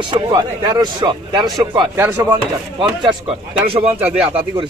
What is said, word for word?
তেরোশো কয় তেরোশো তেরোশো কয় তেরোশো পঞ্চাশ পঞ্চাশ কয় তেরোশো পঞ্চাশ দিয়ে আতাতি করিস